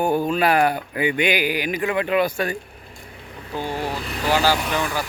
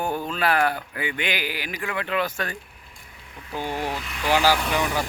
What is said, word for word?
ఉన్న ఎన్ని కిలోమీటర్లు వస్తుంది? Two two and half kilometre